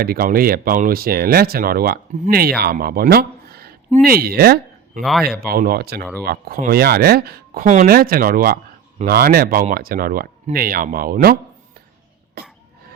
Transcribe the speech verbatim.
ဒီကောင်လေးရဲ့ပေါင်းလို့ရှိရင်လဲကျွန်တော်တို့ကနှစ်ရမှာပေါ့နော်နှစ်ရဲ့ငါးရဲ့ပေါင်းတော့ကျွန်တော်တို့ကခွန်ရတယ်ခွန်နဲ့ကျွန်တော်တို့ကငါးနဲ့ပေါင်းမှကျွန်တော်တို့ကနှစ်ရမှာဟုတ်နော်